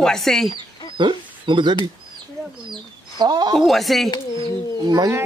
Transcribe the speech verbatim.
Wasi. Hah? Ngombe tadi. Oh, wasi. Manya